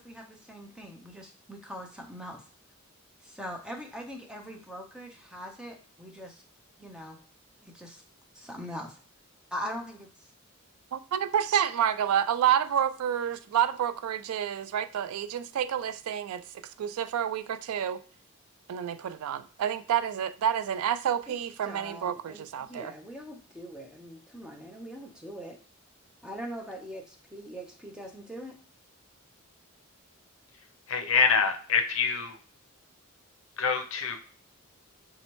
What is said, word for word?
We have the same thing. We just we call it something else. So every I think every brokerage has it. We just you know it's just something else. I don't think it's one hundred percent, Margola. A lot of brokers, a lot of brokerages, right? The agents take a listing. It's exclusive for a week or two, and then they put it on. I think that is a that is an S O P for so, many brokerages out there. Yeah, we all do it. I mean, come on, Anna, we all do it. I don't know about E X P. E X P doesn't do it. Hey, Anna, if you go to